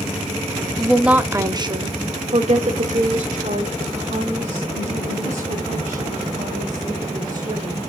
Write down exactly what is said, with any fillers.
You will not, I am sure, forget that the girls tried to harness into the history of the